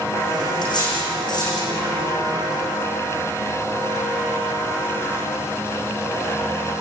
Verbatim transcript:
(no speech)